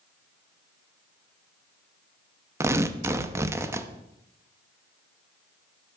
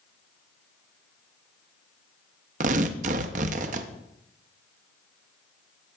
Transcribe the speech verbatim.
(no speech)